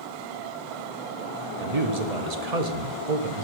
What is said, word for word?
The news about his cousin opened